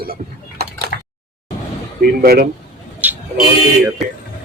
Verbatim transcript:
Dean Madam,